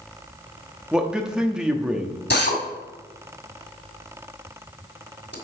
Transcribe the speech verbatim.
What good thing do you bring?